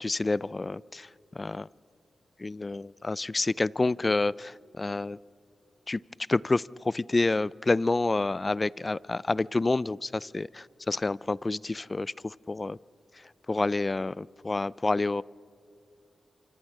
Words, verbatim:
tu célèbres euh, euh, une, un succès quelconque, euh, euh, tu, tu peux profiter euh, pleinement euh, avec, a, avec tout le monde. Donc ça, c'est, ça serait un point positif, euh, je trouve, pour, pour aller, euh, pour, pour aller au